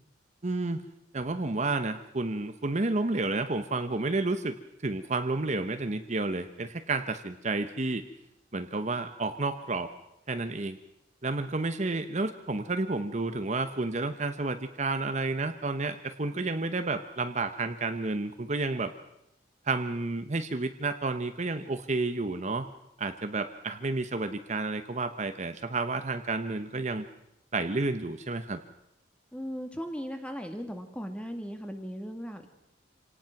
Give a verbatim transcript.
อืมแต่ว่าผมว่านะคุณคุณไม่ได้ล้มเหลวเลยนะผมฟังผมไม่ได้รู้สึกถึงความล้มเหลวแม้แต่นิดเดียวเลยเป็นแค่การตัดสินใจที่เหมือนกับว่าออกนอกกรอบแค่นั้นเองแล้วมันก็ไม่ใช่แล้วผมเท่าที่ผมดูถึงว่าคุณจะต้องการสวัสดิการอะไรนะตอนเนี้ยแต่คุณก็ยังไม่ได้แบบลำบากทางการเงินคุณก็ยังแบบทำให้ชีวิตณตอนนี้ก็ยังโอเคอยู่เนาะอาจจะแบบอะไม่มีสวัสดิการอะไรก็ว่าไปแต่สภาวะทางการเงินก็ยังไหลลื่นอยู่ใช่ไหมครับอืมช่วงนี้นะคะไหลลื่นแต่ว่าก่อนหน้านี้ค่ะมันมีเรื่องราว